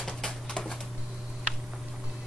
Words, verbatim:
(no speech)